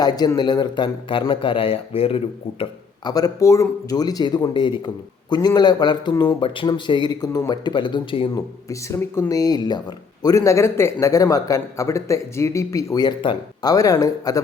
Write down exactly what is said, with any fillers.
രാജ്യം നിലനിർത്താൻ കാരണക്കാരായ വേറൊരു കൂട്ടർ. അവരെപ്പോഴും ജോലി ചെയ്തുകൊണ്ടേയിരിക്കുന്നു. കുഞ്ഞുങ്ങളെ വളർത്തുന്നു, ഭക്ഷണം ശേഖരിക്കുന്നു, മറ്റു പലതും ചെയ്യുന്നു. വിശ്രമിക്കുന്നേയില്ല അവർ. ഒരു നഗരത്തെ നഗരമാക്കാൻ, അവിടുത്തെ ജി ഡി പി ഉയർത്താൻ അവരാണ് അഥവാ